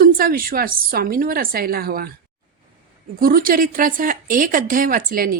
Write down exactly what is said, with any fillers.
तुमचा विश्वास स्वामींवर असायला हवा. गुरुचरित्राचा एक अध्याय वाचल्याने